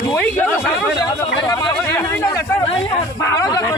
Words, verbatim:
જોઈ ગયો મારો